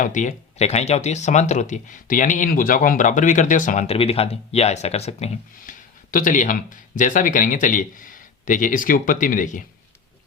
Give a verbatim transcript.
होती है, रेखाएं क्या होती है, समांतर होती है। तो यानी इन भुजाओं को हम बराबर भी कर दें और समांतर भी दिखा दें, या ऐसा कर सकते हैं। तो चलिए हम जैसा भी करेंगे, चलिए देखिए इसकी उत्पत्ति में देखिए